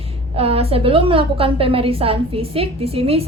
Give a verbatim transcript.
Uh, sebelum melakukan pemeriksaan fisik, di sini